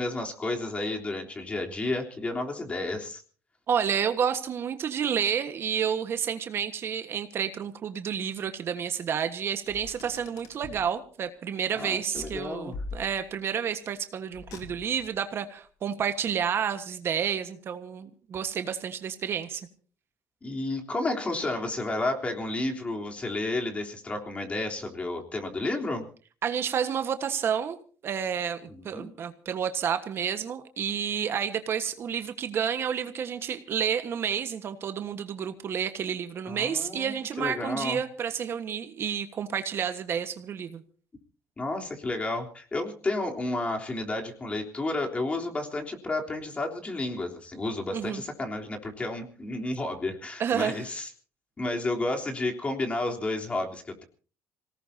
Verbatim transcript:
mesmas coisas aí durante o dia a dia, queria novas ideias. Olha, eu gosto muito de ler e eu recentemente entrei para um clube do livro aqui da minha cidade e a experiência está sendo muito legal. É a primeira Ah, que vez que eu, legal. é a primeira vez participando de um clube do livro, dá para compartilhar as ideias, então gostei bastante da experiência. E como é que funciona? Você vai lá, pega um livro, você lê ele, daí vocês trocam uma ideia sobre o tema do livro? A gente faz uma votação, é, pelo, Uhum. pelo WhatsApp mesmo, e aí depois o livro que ganha é o livro que a gente lê no mês, então todo mundo do grupo lê aquele livro no mês, e a Ah, gente que marca um dia legal. para se reunir e compartilhar as ideias sobre o livro. Nossa, que legal. Eu tenho uma afinidade com leitura, eu uso bastante para aprendizado de línguas, assim, uso bastante é Uhum. sacanagem, né? Porque é um, um hobby, mas, mas eu gosto de combinar os dois hobbies que eu tenho.